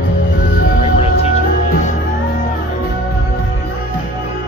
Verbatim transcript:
(no speech)